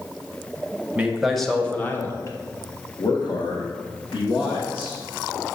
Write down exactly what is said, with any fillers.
Make thyself an island. Work hard, be wise.